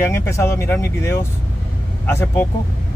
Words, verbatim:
Han empezado a mirar mis videos hace poco